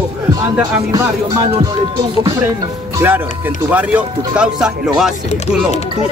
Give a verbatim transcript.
Anda a mi barrio, mano, no le pongo freno. Claro, es que en tu barrio tus causas lo hacen, tú no, tú